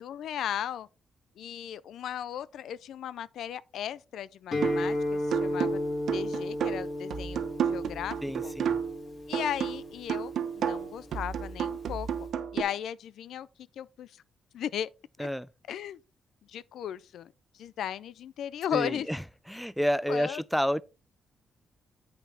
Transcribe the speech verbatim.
Surreal. E uma outra eu tinha uma matéria extra de matemática, se chamava DG, que era o desenho Sim, geográfico, sim. e aí e eu não gostava nem um pouco. E aí adivinha o que que eu fui fazer Hã. de curso? Design de Sim. interiores. Eu ia eu ia Quan chutar o